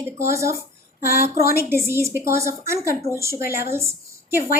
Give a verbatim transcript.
because of uh, chronic disease, because of uncontrolled sugar levels कि